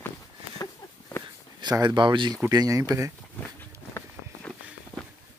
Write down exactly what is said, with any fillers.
शायद बाबा जी की कुटिया यहीं पे है।